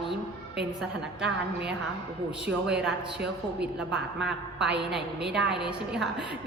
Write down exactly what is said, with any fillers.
นี้เป็นสถานการณ์ไหมคะโอ้โหเชื้อไวรัสเชื้อโควิดระบาดมากไปไหนไม่ได้เลยใช่ไหมคะ